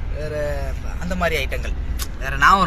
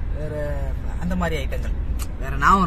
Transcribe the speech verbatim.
வேற அந்த மாதிரி ஐட்டங்கள் வேற நான்